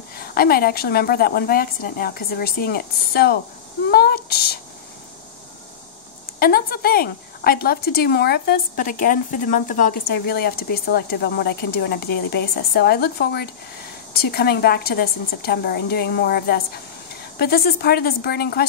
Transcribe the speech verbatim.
I might actually remember that one by accident now because we're seeing it so much. And that's the thing. I'd love to do more of this, but again, for the month of August, I really have to be selective on what I can do on a daily basis. So I look forward to coming back to this in September and doing more of this. But this is part of this burning question.